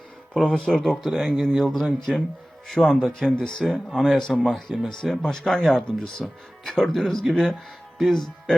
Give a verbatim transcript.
Profesör Doktor Engin Yıldırım kim? Şu anda kendisi Anayasa Mahkemesi Başkan Yardımcısı. Gördüğünüz gibi biz